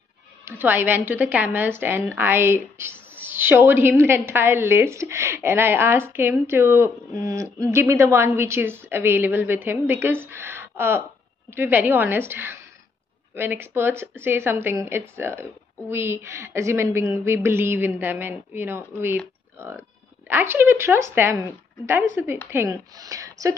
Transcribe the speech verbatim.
So I went to the chemist and I showed him the entire list, and I asked him to um, give me the one which is available with him, because uh, to be very honest, when experts say something, it's uh, we as human beings, we believe in them, and you know we uh, actually we trust them. That is the thing. So